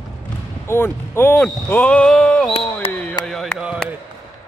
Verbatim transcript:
Und, und, oh, oi, oi, oi, oi.